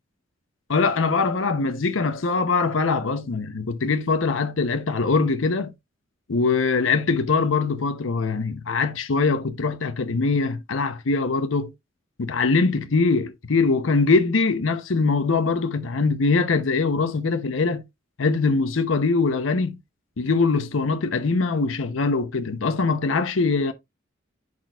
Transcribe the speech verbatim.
اه لا انا بعرف العب مزيكا نفسها، آه، بعرف العب اصلا يعني. كنت جيت فتره قعدت لعبت على الاورج كده، ولعبت جيتار برضو فتره يعني، قعدت شويه وكنت رحت اكاديميه العب فيها برضو، واتعلمت كتير كتير. وكان جدي نفس الموضوع برضو، كانت عندي فيه، هي كانت زي ايه وراثه كده في العيله، حته الموسيقى دي والاغاني. يجيبوا الاسطوانات القديمه ويشغلوا كده. انت اصلا ما بتلعبش؟